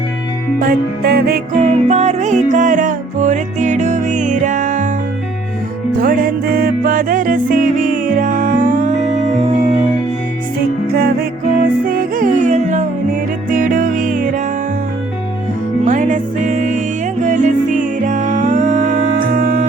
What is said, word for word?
பத்த வைக்கும் பார்வைக்காரா பொறுத்திடுவீரா, தொடர்ந்து பதற செய்வீரா, சிக்க வைக்கும் சிகையெல்லாம் நிறுத்திடுவீரா, மனசு எங்கள சீரா.